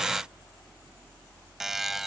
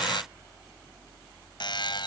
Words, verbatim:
(no speech)